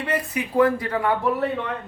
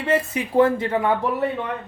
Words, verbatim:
sequence যেটা না বললেই নয়,